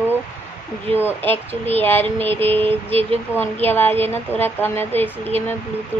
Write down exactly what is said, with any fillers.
जो एक्चुअली यार मेरे ये जो फ़ोन की आवाज़ है ना थोड़ा कम है, तो इसलिए मैं ब्लूटूथ